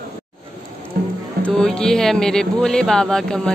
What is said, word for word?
तो ये है मेरे भोले बाबा का मंदिर।